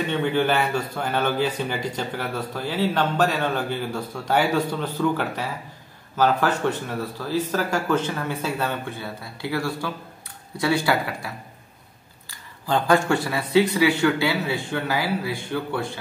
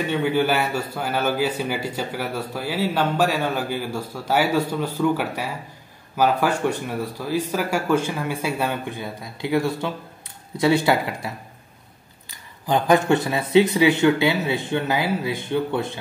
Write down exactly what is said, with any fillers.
New video लाए हैं दोस्तों एनालॉजी सिमिलरिटी चैप्टर का दोस्तों यानी नंबर एनालॉजी का दोस्तों। तो आइए दोस्तों हम शुरू करते हैं। हमारा फर्स्ट क्वेश्चन है दोस्तों, इस तरह का क्वेश्चन हमेशा एग्जाम में पूछा जाता है। ठीक है दोस्तों, तो चलिए स्टार्ट करते हैं। हमारा फर्स्ट क्वेश्चन है six ratio ten ratio nine ratio question.